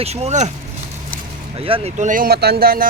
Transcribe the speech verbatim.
Muna. Ayan, ito na yung matanda na